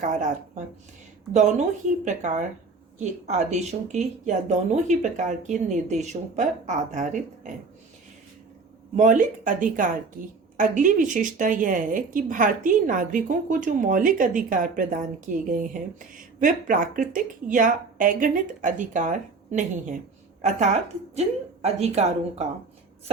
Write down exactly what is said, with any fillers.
सकारात्मक, दोनों ही प्रकार के आदेशों के या दोनों ही प्रकार के निर्देशों पर आधारित है। मौलिक अधिकार की अगली विशेषता यह है कि भारतीय नागरिकों को जो मौलिक अधिकार प्रदान किए गए हैं वे प्राकृतिक या अगणित अधिकार नहीं हैं, अर्थात जिन अधिकारों का